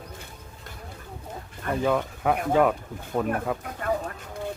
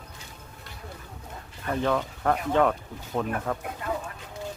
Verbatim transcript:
พระยอดพระยอดขุนพลนะครับ